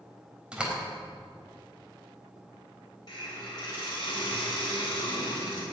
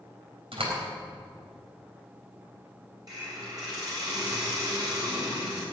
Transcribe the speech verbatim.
(no speech)